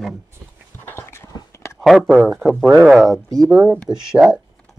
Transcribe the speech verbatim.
Harper, Cabrera, Bieber, Bichette,